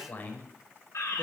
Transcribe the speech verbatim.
flame.